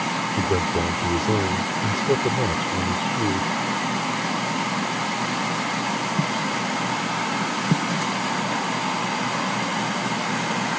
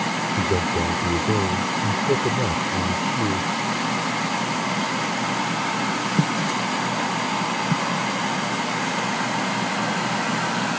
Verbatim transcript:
He went down to his inn and spent the night on his shoe.